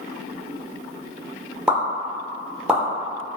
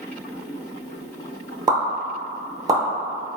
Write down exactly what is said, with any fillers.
(no speech)